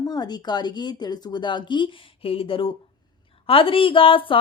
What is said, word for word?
ಅಧಿಕಾರಿಗೆ ತಿಳಿಸುವುದಾಗಿ ಹೇಳಿದರು. ಆದರೆ ಈಗ